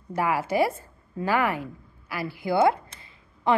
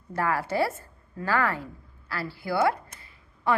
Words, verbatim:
that is nine. And here on